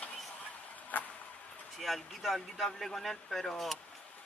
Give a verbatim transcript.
Sí, alguito, alguito hablé con él, pero